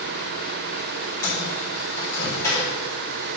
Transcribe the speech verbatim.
(no speech)